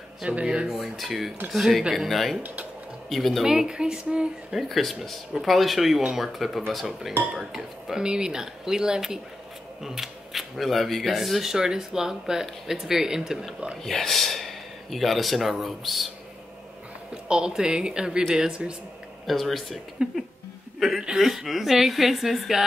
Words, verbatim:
So we are going to say goodnight, even though... Merry Christmas. Merry Christmas. We'll probably show you one more clip of us opening up our gift, but... Maybe not. We love you. Hmm. We love you guys. This is the shortest vlog, but it's a very intimate vlog. Yes. You got us in our robes. All day, every day as we're sick. As we're sick. Merry Christmas. Merry Christmas, guys.